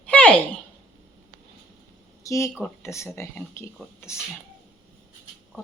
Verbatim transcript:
হেই কি করতেছে দেখেন কি করতেছে।